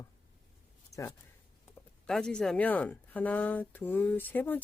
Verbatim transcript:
자, 따지자면 하나, 둘, 세 번째